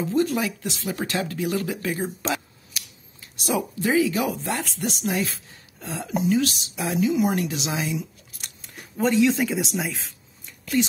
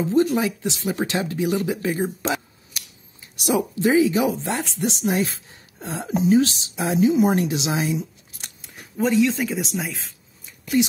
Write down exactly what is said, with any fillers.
I would like this flipper tab to be a little bit bigger, but so there you go. That's this knife, uh, new, uh, new Morning design. What do you think of this knife? Please